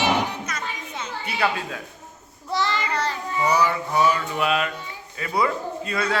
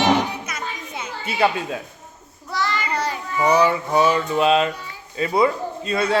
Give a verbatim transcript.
কি কাপি যায়? ঘৰ ঘৰ দুৱাৰ এইবোৰ কি হৈ যায়?